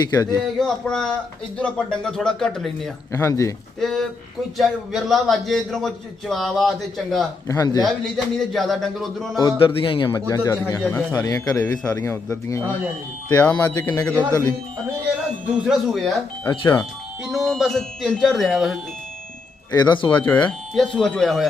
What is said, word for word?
ਠੀਕ ਹੈ ਜੀ। ਤੇ ਜੋ ਆਪਣਾ ਇਧਰ ਆਪਾਂ ਡੰਗਰ ਥੋੜਾ ਘੱਟ ਲੈਨੇ ਆ ਹਾਂਜੀ ਤੇ ਕੋਈ ਵਿਰਲਾ ਵਾਜੇ ਇਧਰੋਂ ਕੋਈ ਚਵਾਵਾ ਤੇ ਚੰਗਾ ਲੈ ਵੀ ਲਈ ਤੇ ਨਹੀਂ ਤੇ ਜ਼ਿਆਦਾ ਡੰਗਰ ਉਧਰੋਂ ਨਾ ਉਧਰ ਦੀਆਂ ਹੀ ਮੱਝਾਂ ਜਾਂਦੀਆਂ ਹਨਾ ਸਾਰੀਆਂ ਘਰੇ ਵੀ ਸਾਰੀਆਂ ਉਧਰ ਦੀਆਂ ਹੀ। ਤੇ ਆ ਮੱਝ ਕਿੰਨੇ ਕੁ ਦੁੱਧ ਲਈ? ਇਹ ਨਾ ਦੂਸਰਾ ਸੂਏ ਆ। ਅੱਛਾ ਇਹਨੂੰ ਬਸ ਤਿੰਨ ਚਾਰ ਦਿਨ ਬਸ ਇਹਦਾ ਸੂਆ ਚ ਹੋਇਆ? ਇਹ ਸੂਆ ਚ ਹੋਇਆ ਹੋਇਆ